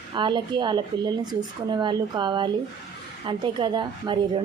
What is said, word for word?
వాళ్ళకి వాళ్ళ పిల్లల్ని చూసుకునే వాళ్ళు కావాలి, అంతే కదా. మరి